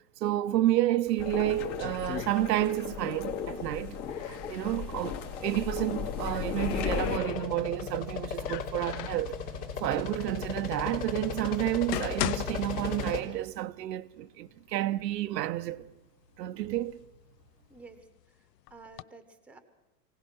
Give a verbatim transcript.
So for me, I feel like uh, sometimes it's fine at night. You know, um, eighty percent, uh, you know, if you get up early in the morning is something which is good for our health. So I would consider that. But then sometimes, uh, you know, staying up all night is something it, it can be manageable. Don't you think? Yes, uh, that's the